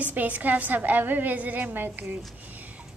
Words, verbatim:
spacecrafts have ever visited Mercury.